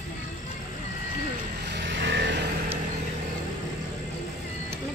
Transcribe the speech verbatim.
(no speech)